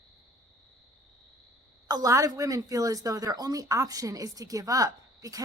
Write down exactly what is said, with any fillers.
A lot of women feel as though their only option is to give up.